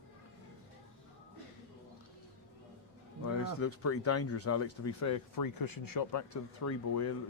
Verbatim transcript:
Well, this looks pretty dangerous, Alex, to be fair. Free cushion shot back to the three ball here.